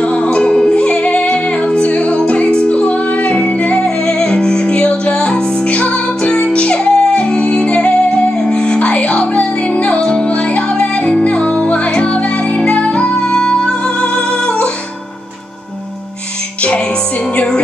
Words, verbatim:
Case in your